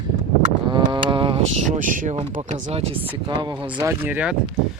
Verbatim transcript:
Що ще вам показати із цікавого? Задній ряд